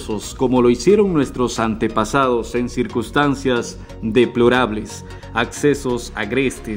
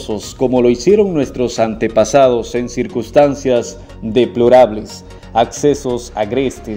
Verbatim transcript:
como lo hicieron nuestros antepasados en circunstancias deplorables, accesos agrestes,